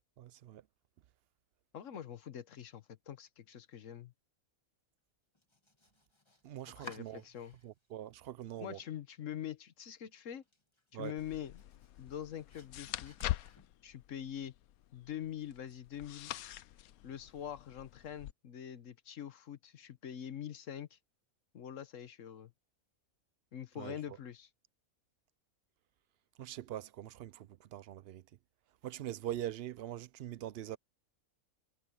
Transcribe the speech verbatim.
Ouais, c'est vrai. En vrai, moi, je m'en fous d'être riche, en fait, tant que c'est quelque chose que j'aime. Moi, je crois Après que non. réflexion. Bon, ouais, je crois que non, Moi, moi. tu, m- tu me mets, tu, tu sais ce que tu fais? Tu Ouais. me mets dans un club de foot, je suis payé deux mille, vas-y, deux mille. Le soir, j'entraîne des, des petits au foot, je suis payé mille cinq. Voilà, ça y est, je suis heureux. Il me faut Ouais, rien je de vois. plus. Moi, je sais pas, c'est quoi? Moi, je crois qu'il me faut beaucoup d'argent, la vérité. Moi, tu me laisses voyager, vraiment, juste tu me mets dans des